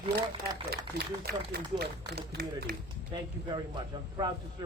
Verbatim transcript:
your effort to do something good for the community. Thank you very much. I'm proud to serve.